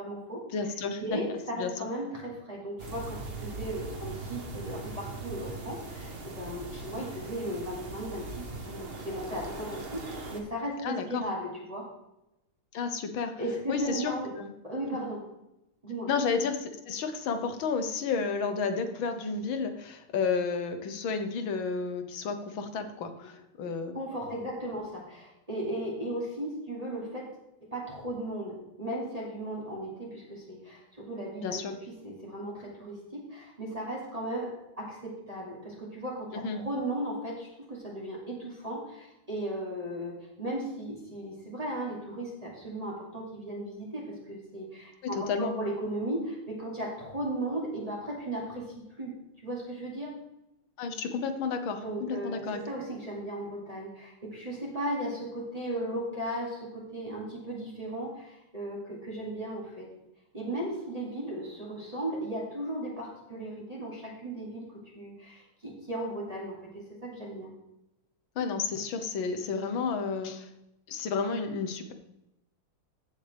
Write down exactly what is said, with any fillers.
Vraiment faux. Bien sûr, Mais ça bien reste quand sûr. même très frais. Donc tu vois, quand il faisait, heu, trente-six, heu, un peu partout, heu, en France et ben, chez moi, il faisait, heu, vingt-cinq, vingt-six qui qui est monté à trente. Mais ça reste Ah d'accord. respirable, tu vois? Ah super. Est-ce que Oui, c'est pour sûr que moi ah oui, pardon, non, dis-moi? j'allais dire, c'est c'est sûr que c'est important aussi, heu, lors de la découverte d'une ville, heu, que ce soit une ville, heu, qui soit confortable, quoi. Heu, Confort, exactement ça. Et et et aussi, si tu veux, le fait qu'il y ait pas trop de monde, même s'il y a du monde en été puisque c'est surtout la ville bien sûr. d'Agen-Puy, c'est c'est vraiment très touristique, mais ça reste quand même acceptable. Parce que tu vois, quand il y a Mmh trop mh. de monde, en fait, je trouve que ça devient étouffant et heu, même si si c'est vrai, hein, les touristes, c'est absolument important qu'ils viennent visiter parce que c'est Oui, c'est important pour totalement. l'économie, mais quand il y a trop de monde et ben, après tu n'apprécies plus. Tu vois ce que je veux dire? Ouais, je suis complètement d'accord, Donc complètement heu, d'accord c'est avec ça toi. aussi que j'aime bien en Bretagne. Et puis je sais pas, il y a ce côté, heu, local, ce côté un petit peu différent, heu, que que j'aime bien en fait. Et même si les villes se ressemblent, il y a toujours des particularités dans chacune des villes que tu qui qu'il y a en Bretagne en fait et c'est ça que j'aime bien. Ouais, non, c'est sûr, c'est c'est vraiment, heu, c'est vraiment une une super